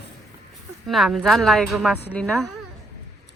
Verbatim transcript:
हामी जान लागेको मासु लिन।